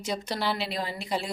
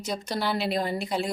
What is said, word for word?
చెప్తున్నాను నేను ఇవన్నీ కలిగి